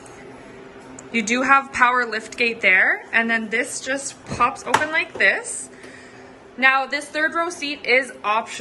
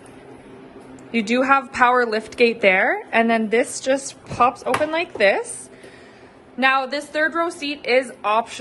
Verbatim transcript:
You do have power lift gate there, and then this just pops open like this. Now, this third row seat is optional.